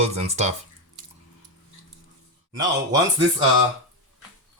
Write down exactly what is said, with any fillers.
and stuff. Now, once this uh